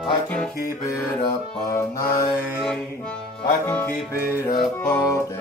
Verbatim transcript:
I can keep it up all night. I can keep it up all day.